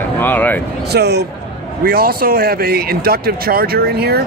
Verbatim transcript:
All right. So we also have a inductive charger in here.